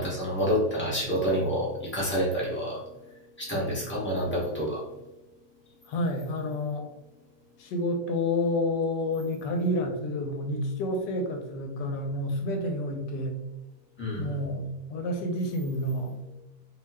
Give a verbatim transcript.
またその戻ったら仕事にも生かされたりはしたんですか、学んだことが。はい、あの仕事に限らずもう日常生活からもう全てにおいて、うん。もう私自身の